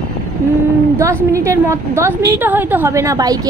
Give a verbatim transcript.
দশ মিনিটের মত দশ মিনিটও হয়তো হবে না বাইকে